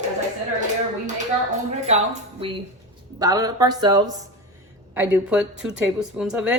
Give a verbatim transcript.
As I said earlier, we make our own recao. We bottle it up ourselves. I do put two tablespoons of it.